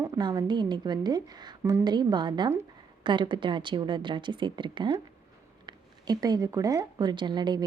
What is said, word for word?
நான் வந்து இன்றைக்கி வந்து முந்திரி, பாதாம், கருப்பு திராட்சை, உலர் திராட்சை சேர்த்துருக்கேன். இப்போ இது கூட ஒரு ஜல்லடை